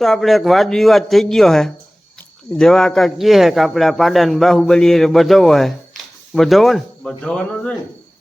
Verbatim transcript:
તો આપણે એક વાદ વિવાદ થઈ ગયો હે દેવાકા કહે હે કે આપણે આ પાડાને બાહુબલી બધો હે બધો ને બધોવાનો જ હોય